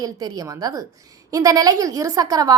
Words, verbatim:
தெரிய வந்தது. இந்த நிலையில் இருசக்கர